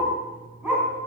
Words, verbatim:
(no speech)